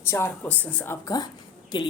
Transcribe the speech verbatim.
चार क्वेश्चंस आपका क्लियर।